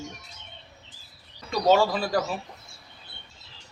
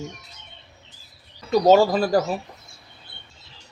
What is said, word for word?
একটু বড় ধনে দেখো।